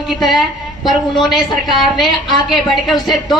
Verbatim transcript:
की तरह, पर उन्होंने सरकार ने आगे बढ़कर उसे दो